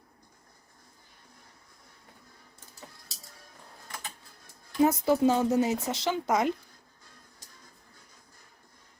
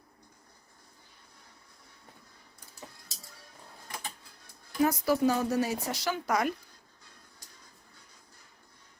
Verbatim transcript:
Наступна одиниця Шанталь.